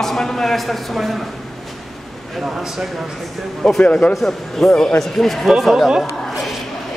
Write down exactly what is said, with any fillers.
Mas não merece estar titular ainda não. Não, segue, não, tem que ter. Ô filho, agora você. Essa aqui não se pode falhar, né?